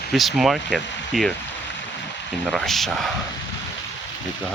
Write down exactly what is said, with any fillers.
fish market here in Russia. Dito